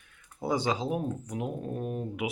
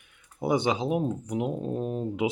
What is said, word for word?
Але загалом воно дос